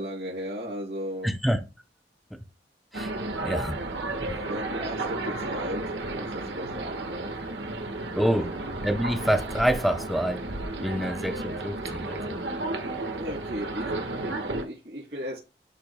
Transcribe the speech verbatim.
Lange her, also Ja. ja, du warst wirklich zu alt, wenn ich das so sagen darf. Oh, da bin ich fast dreifach so alt. Ich bin, äh, sechsundfünfzig, also Ja, okay, ich ich ich bin erst